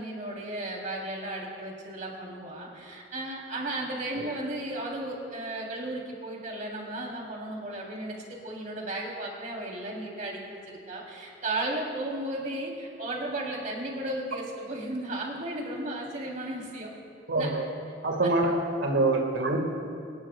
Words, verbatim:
என்னுடைய பேக்லலாம் அடுக்கி வச்சு இதெல்லாம் பண்ணுவா. அ ஆனா அந்த டைம்ல வந்து அதுவும் அ கல்லூரிக்கு போயிட்டால்ல, நம்ம தான் அதான் பண்ணணும் போல அப்படின்னு நினைச்சுட்டு போய் என்னோட பேக்க பார்க்குறேன், அவ எல்லாம் நீட்டா அடுக்கி வச்சிருக்கா. காலைல போகும்போதே வாட்டர் பாட்டில்ல தண்ணி கூட ஊத்தி வச்சுட்டு போயிருந்தா. அதுதான் எனக்கு ரொம்ப ஆச்சரியமான விஷயம். ஓ! ந அ பாசமான அந்த ஒரு